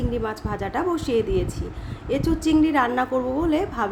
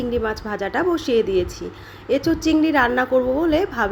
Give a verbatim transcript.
চিংড়ি মাছ ভাজাটা বসিয়ে দিয়েছি। এঁচোড় চিংড়ি রান্না করব বলে ভাবি